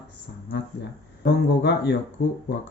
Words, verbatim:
sangat ya. Rongo ga yoku wakaru.